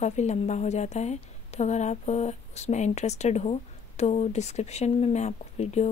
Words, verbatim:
काफ़ी लंबा हो जाता है। तो अगर आप उसमें इंटरेस्टेड हो तो डिस्क्रिप्शन में मैं आपको वीडियो